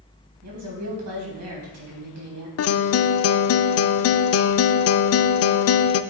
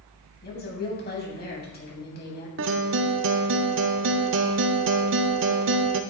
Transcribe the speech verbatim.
It was a real pleasure there to take a midday nap.